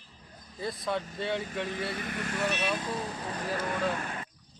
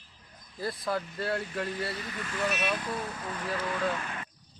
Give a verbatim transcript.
ਇਹ ਸਾਡੇ ਵਾਲੀ ਗਲੀ ਹੈ ਜਿਹੜੀ ਗੁਰਦੁਆਰਾ ਸਾਹਿਬ ਤੋਂ ਆਉਂਦੀ ਰੋਡ